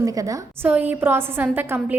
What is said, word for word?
ఉంది కదా. సో ఈ ప్రాసెస్ అంతా కంప్లీట్